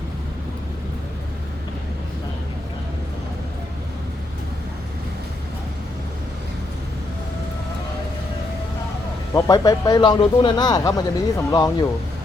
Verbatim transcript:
บอกไปไปไปลองดูตู้ด้านหน้าครับมันจะมีที่สำรองอยู่